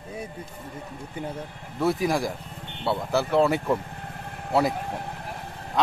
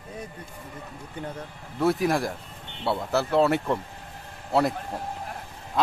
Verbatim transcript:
দুই তিন হাজার দুই তিন হাজার বাবা, তাহলে তো অনেক কম, অনেক কম।